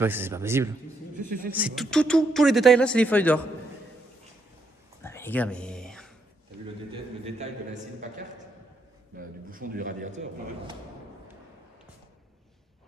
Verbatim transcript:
Ouais, c'est pas possible. C'est tout, tout, tout, tous les détails là, c'est des feuilles d'or. Non mais les gars, mais... T'as vu le, dé le détail de la cile pas carte bah, du bouchon du radiateur.